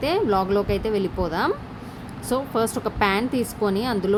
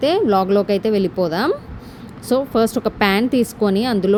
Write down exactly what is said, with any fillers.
అయితే వ్లాగ్లోకి అయితే వెళ్ళిపోదాం. సో ఫస్ట్ ఒక ప్యాన్ తీసుకొని అందులో